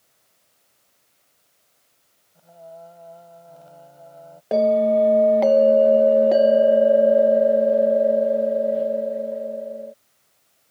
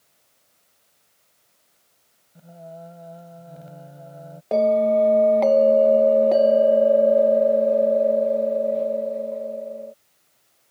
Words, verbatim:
(no speech)